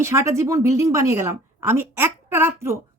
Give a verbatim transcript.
সারাটা জীবন বিল্ডিং বানিয়ে গেলাম, আমি একটা রাত্র